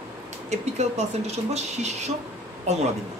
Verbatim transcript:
Apical placentation বা শীর্ষ অমরাবিন্দু।